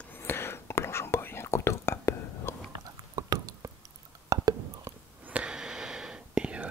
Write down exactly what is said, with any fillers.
planche en bois et un couteau à beurre. Un couteau à beurre. Et euh,